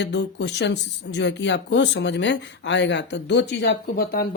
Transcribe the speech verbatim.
दो क्वेश्चन जो है कि आपको समझ में आएगा। तो दो चीज आपको बता